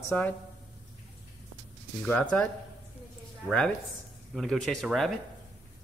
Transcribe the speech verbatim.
Outside? You can go outside? Rabbits? You want to go chase a rabbit?